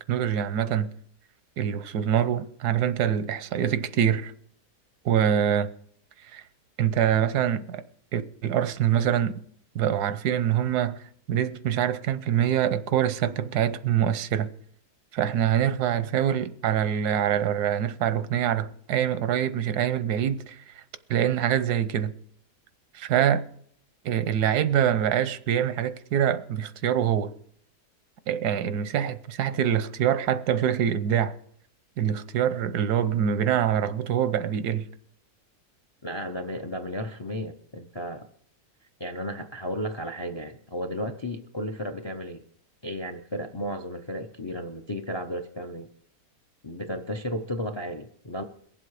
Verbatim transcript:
التكنولوجيا عامة اللي وصلنا له، عارف انت الإحصائيات الكتير. وانت مثلا الأرسنال مثلا بقوا عارفين إن هما بنسبة مش عارف كام في المية الكور الثابتة بتاعتهم مؤثرة. فاحنا هنرفع الفاول على ال... على ال... هنرفع الركنية على القايم القريب مش القايم البعيد، لأن حاجات زي كده. فاللعيب بقى مبقاش بيعمل حاجات كتيرة باختياره هو. يعني المساحة مساحة الاختيار، حتى مش هقولك الإبداع، الاختيار اللي هو بناء على رغبته هو بقى بيقل. لا ده م- ده مليار في المية. انت يعني انا ه- هقول لك على حاجة. يعني هو دلوقتي كل الفرق بتعمل ايه؟ ايه يعني الفرق، معظم الفرق الكبيرة لما بتيجي تلعب دلوقتي بتعمل ايه؟ بتنتشر وبتضغط عالي. ده